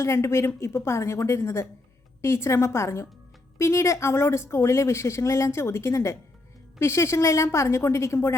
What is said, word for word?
രണ്ടുപേരും ഇപ്പോൾ പറഞ്ഞുകൊണ്ടിരുന്നത്. ടീച്ചറമ്മ പറഞ്ഞു. പിന്നീട് അവളോട് സ്കൂളിലെ വിശേഷങ്ങളെല്ലാം ചോദിക്കുന്നുണ്ട്. വിശേഷങ്ങളെല്ലാം പറഞ്ഞുകൊണ്ടിരിക്കുമ്പോഴാണ്